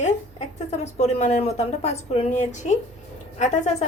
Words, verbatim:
এক চা চামচ পরিমাণের মতো আমরা পাঁচ ফোড়ন নিয়েছি, আধা চা